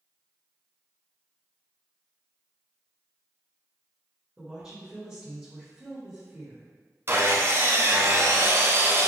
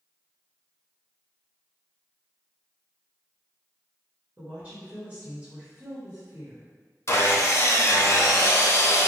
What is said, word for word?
The watching Philistines were filled with fear.